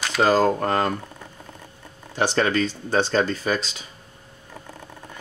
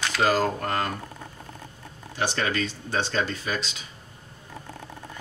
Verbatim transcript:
So um, that's got to be that's got to be fixed.